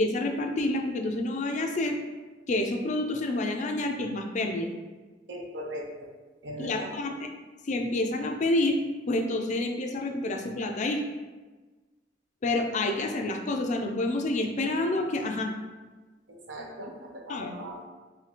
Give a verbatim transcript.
empieza a repartirlas, porque entonces no vaya a ser que esos productos se nos vayan a dañar, que es más pérdida. Es correcto. Es y aparte, si empiezan a pedir, pues entonces él empieza a recuperar su plata ahí. Pero hay que hacer las cosas, o sea, no podemos seguir esperando que, ajá,